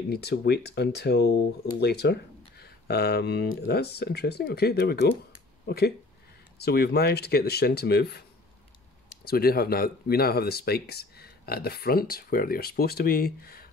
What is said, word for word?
need to wait until later. Um, that's interesting. Okay, there we go. Okay, so we've managed to get the shin to move. So we do have now, we now have the spikes at the front where they are supposed to be.